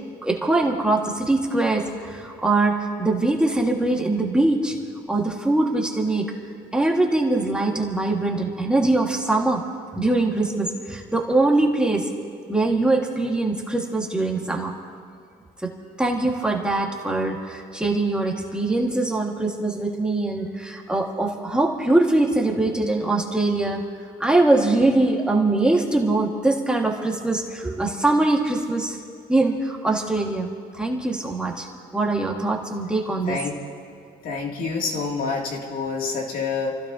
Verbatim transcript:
echoing across the city squares, or the way they celebrate in the beach, or the food which they make. Everything is light and vibrant and energy of summer during Christmas. The only place where you experience Christmas during summer. So thank you for that, for sharing your experiences on Christmas with me, and uh, of how beautifully it's celebrated in Australia. I was really amazed to know this kind of Christmas, a summery Christmas in Australia. Thank you so much. What are your thoughts and take on this? Thank, thank you so much. It was such a